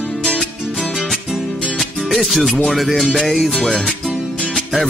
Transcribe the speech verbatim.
It's just one of them days where